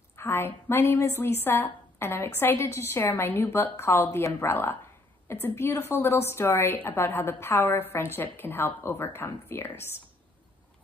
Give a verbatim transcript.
Hi, my name is Lisa, and I'm excited to share my new book called The Umbrella. It's a beautiful little story about how the power of friendship can help overcome fears.